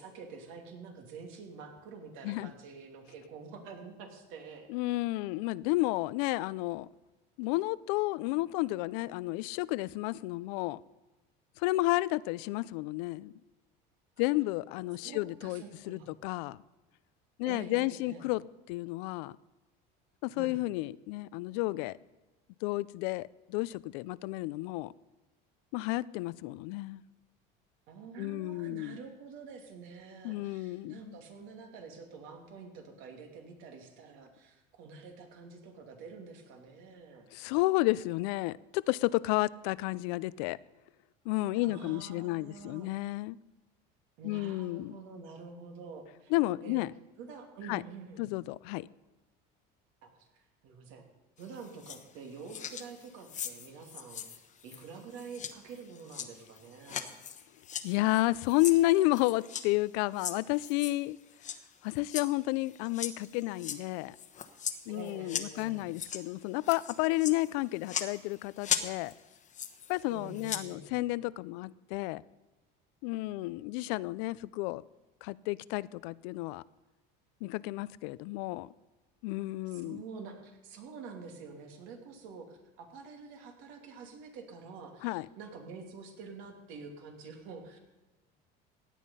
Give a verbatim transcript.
避けて最近なんか全身真っ黒みたいな感じの傾向もありまして。うん、まあ、でもね、あのモノトーンモノトーンというかね、あの一色で済ますのもそれも流行りだったりしますものね。全部あの白で統一するとか、ね、全身黒っていうのはそういうふうにね、あの上下同一で同一色でまとめるのも、まあ、流行ってますものね。あうあ、なん。るほどですね。うなんん。かそんな中でちょっとワンポイントとか入れてみたりしたら、こなれた感じとかが出るんですかね。そうですよね。ちょっと人と変わった感じが出て、うん、いいのかもしれないですよあね。あ、うなるほん。どなるほど。でもえ、ね、普段うんうはい、どうぞどん。うぞ、はい。あ、すみません。普段とかって洋服代とかって皆さんいくらぐらいかけるものなんですかね。いやー、そんなにもっていうか、まあ、私私は本当にあんまり書けないんで、うえん、わからないですけれども、そのアパアパレルね、関係で働いてる方って、やっぱりそのね、あの宣伝とかもあって、うん、自社のね、服を買ってきたりとかっていうのは見かけますけれども、うん、そうな、そうなんですよね。それこそアパレルで働き始めてから、はい。なんか迷走してるなっていう感じを